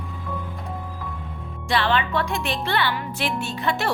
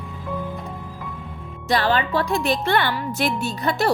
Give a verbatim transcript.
যাওয়ার পথে দেখলাম যে দীঘাতেও